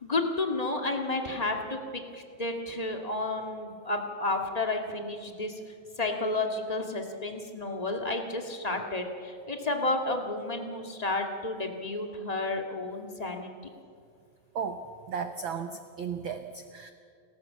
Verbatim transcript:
Good to know. I might have to pick that uh, on up after I finish this psychological suspense novel I just started. It's about a woman who started to debut her own sanity. Oh, that sounds intense.